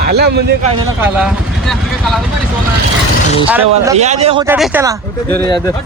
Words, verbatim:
Alam mo din kaya na kala. Ya dia hotel dia lah. Dia dia.